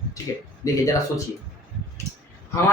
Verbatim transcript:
ठीक है, देखिए जरा सोचिए, हमारे